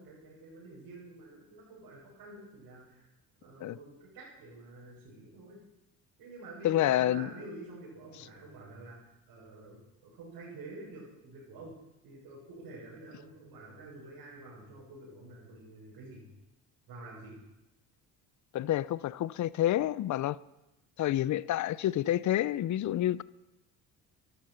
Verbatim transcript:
cái cái cái vấn đề riêng, nhưng mà nó nó không gọi là khó khăn, nó chỉ là ờ, Ừ. một cái cách để mà xử lý thôi. Thế nhưng mà ví Tức dụ như là là ví dụ như trong việc của ông chẳng hạn, ông bảo rằng là ờ, không thay thế được việc của ông, thì ờ, cụ thể là bây giờ ông ông bảo là ông đang dùng a i vào để cho công việc của ông là dùng cái gì, vào làm gì? vấn đề không phải không thay thế, mà là thời điểm hiện tại chưa thể thay thế. Ví dụ như